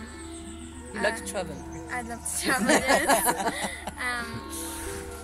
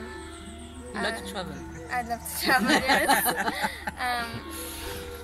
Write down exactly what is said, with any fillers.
You'd like to travel? I'd love to travel, yes. um,